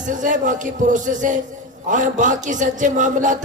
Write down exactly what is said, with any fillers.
है, बाकी प्रोसेस है और बाकी सच्चे मामला